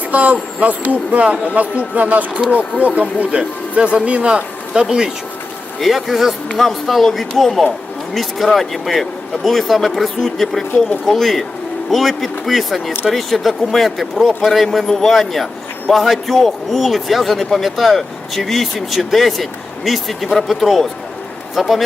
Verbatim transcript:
Наступна, наступна наш крок, кроком буде це заміна табличок. І як вже нам стало відомо, в міськраді ми були саме присутні при тому, коли були підписані історичні документи про перейменування багатьох вулиць, я вже не пам'ятаю, чи вісім, чи десять в місті Дніпропетровська.